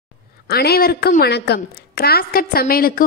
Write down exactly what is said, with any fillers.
அனைவருக்கும் வணக்கம். கிராஸ்கட் சமையலுக்கு